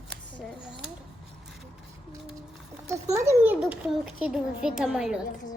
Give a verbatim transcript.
Хто зможе мені допомогти до відомольоту?